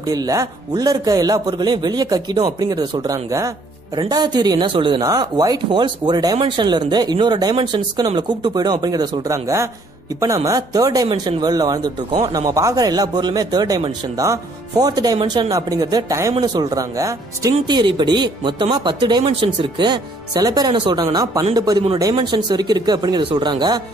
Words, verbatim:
அப்படி இல்ல உள்ள இருக்க எல்லா பொருட்களையும் வெளியே கக்கிடும் அப்படிங்கறத சொல்றாங்க. ரெண்டாவது தியரி என்ன சொல்லுதுன்னா ஒயிட் ஹோல்ஸ் ஒரு டைமென்ஷன்ல இருந்து இன்னொரு டைமென்ஷன்ஸ்க்கு நம்மள கூப்பிட்டு போயிடும் அப்படிங்கறத சொல்றாங்க. இப்ப நம்ம தேர்ட் டைமென்ஷன் வேர்ல்ட்ல வாழ்ந்துட்டு இருக்கோம். நம்ம பாக்குற எல்லா பொருளுமே தேர்ட் டைமென்ஷன் தான். ஃபோர்த் டைமென்ஷன் அப்படிங்கறது டைம்னு சொல்றாங்க. ஸ்ட்ரிங் தியரி படி மொத்தமா பத்து டைமென்ஷன்ஸ் இருக்கு. சில பேர் என்ன சொல்றாங்கன்னா பன்னெண்டு பதிமூணு டைமென்ஷன்ஸ் வரைக்கும் இருக்கு அப்படிங்கறத சொல்றாங்க.